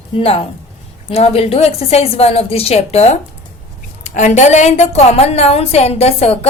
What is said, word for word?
noun. Now we'll do exercise one of this chapter. Underline the common nouns and the circle